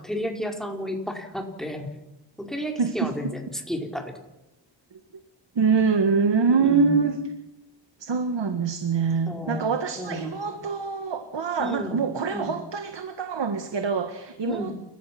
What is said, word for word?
照り焼き屋さんもいっぱいあって、照り焼きチキンは全然好きで食べてる。うーん、そうなんですね。なんかそう。私のうん。妹は、なんかもうこれはうん。本当にたまたまなんですけど、妹うん。